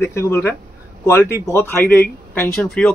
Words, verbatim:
देखने को मिल रहा है। क्वालिटी बहुत हाई रहेगी, टेंशन फ्री हो